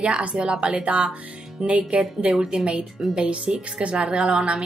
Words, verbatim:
Ya ha sido la paleta Naked de Ultimate Basics, que se la he regalado a una amiga.